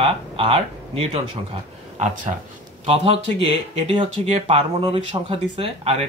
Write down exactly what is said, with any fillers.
আর Newton সংখ্যা। আচ্ছা, কথা হচ্ছে গিয়ে এটি হচ্ছে গিয়ে পারমাণবিক সংখ্যা দিছে আর